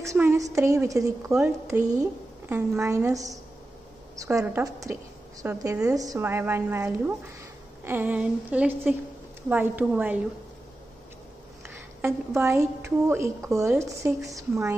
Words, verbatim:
six minus three, which is equal three and minus square root of three. So this is y one value, and let's see y two value. And y two equals six minus